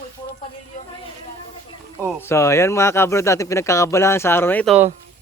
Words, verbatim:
Puro panilyo. Oh. So, ayan mga kabro, natin pinagkakabalahan sa araw na ito.